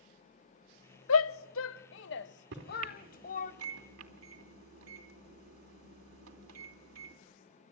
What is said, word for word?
Mister Penis, turn toward...